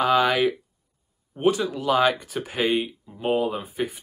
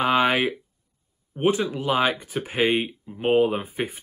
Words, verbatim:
I wouldn't like to pay more than fifty